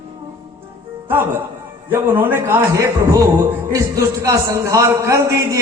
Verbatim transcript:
तब जब उन्होंने कहा हे प्रभु इस दुष्ट का संहार कर दीजिए,